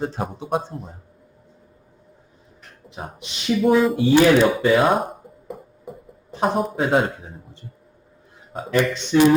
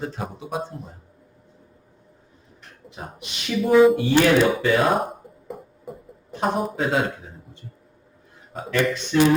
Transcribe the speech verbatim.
하고 똑같은 거야. 자, 십은 이의 몇 배야? 다섯 배다 이렇게 되는 거지. x는